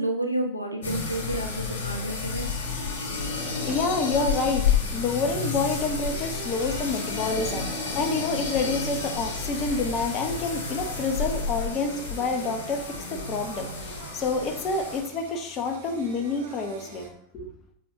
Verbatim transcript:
Lower your body temperature after the starter stress? Yeah, you're right. Lowering body temperature slows the metabolism, and you know it reduces the oxygen demand and can you know preserve organs while doctor fix the problem. So it's a it's like a short term mini cryo sleep.